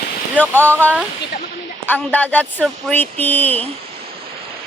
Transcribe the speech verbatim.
Look, oh, ang dagat so pretty.